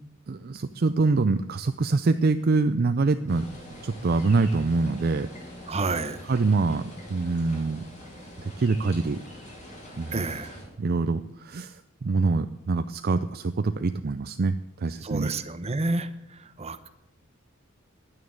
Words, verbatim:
そっちをどんどん加速させていく流れってのは、ちょっと危ないと思うので、はい。やはり、まあ、うーん、できる限り、うええ。ん、いろいろ物を長く使うとか、そういうことがいいと思いますね。大切に。そうですよね。わ